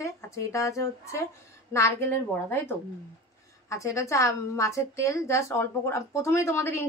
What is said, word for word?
আচ্ছা এটা আছে হচ্ছে নারকেলের বড়া, তাই তো? আচ্ছা এটা হচ্ছে মাছের তেল, জাস্ট অল্প করে প্রথমেই তোমাদের